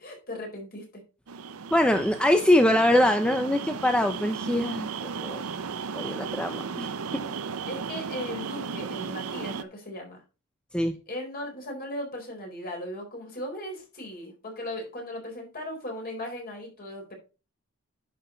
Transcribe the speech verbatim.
¿Te arrepentiste? Bueno, ahí sigo, la verdad, no, no es que he parado, pero es que ya, odio la trama. Es que el Quique, el Matías, creo que se llama. Sí. Él no, o sea, no le veo personalidad, lo veo como, si vos me decís, sí, porque lo- cuando lo presentaron fue una imagen ahí todo